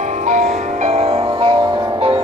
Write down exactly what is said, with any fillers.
(no speech)